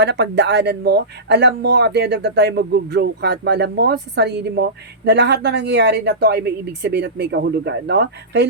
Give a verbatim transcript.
na pagdaanan mo, alam mo at the end of the time mag-grow ka at alam mo sa sarili mo na lahat na nangyayari na to ay may ibig sabihin at may kahulugan, no? Kailangan